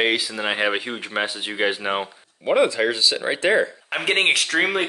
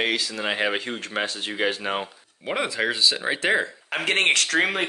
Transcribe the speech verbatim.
and then I have a huge mess, as you guys know. One of the tires is sitting right there. I'm getting extremely